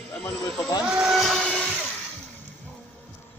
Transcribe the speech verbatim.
Einmal über vorbei.